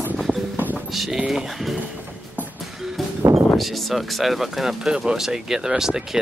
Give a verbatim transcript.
She, well, she's so excited about cleaning up poo, but I wish I could get the rest of the kids.